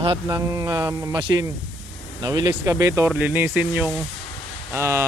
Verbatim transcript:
Lahat ng uh, machine na wheel excavator, linisin yung uh,